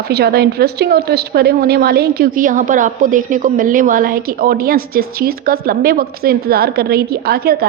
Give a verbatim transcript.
काफ़ी ज़्यादा इंटरेस्टिंग और ट्विस्ट भरे होने वाले हैं, क्योंकि यहाँ पर आपको देखने को मिलने वाला है कि ऑडियंस जिस चीज़ का लंबे वक्त से इंतज़ार कर रही थी आखिरकार